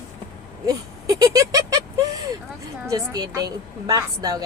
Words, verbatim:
Just kidding. Box daw.